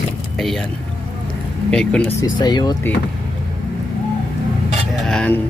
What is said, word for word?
Ayan. Kaya ko na si Sayote. Ayan.